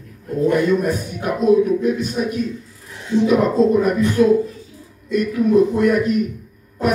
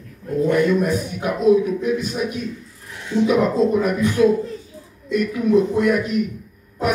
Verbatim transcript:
royaume asika oyo to bebisaki uta bakoko na biso etumbo koyaki